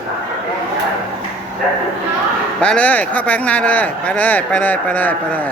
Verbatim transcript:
ไปเลยเข้าไปข้างในเลยไปเลยไปเลยไปเลยไปเลย